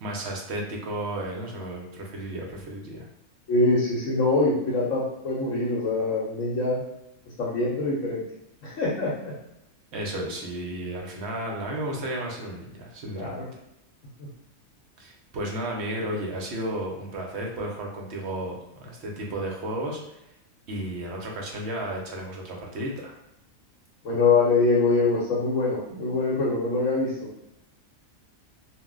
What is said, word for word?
más estético, eh, no sé, preferiría, preferiría. Sí, sí, sí, no, y un pirata puede morir, o sea, un ninja lo están viendo diferente. Eso es, y al final a mí me gustaría más ser un ninja, Claro. sinceramente. Pues nada, Miguel, oye, ha sido un placer poder jugar contigo a este tipo de juegos y en otra ocasión ya echaremos otra partidita. Bueno, dale, Diego, Diego, está muy bueno, muy bueno el juego, no lo había visto.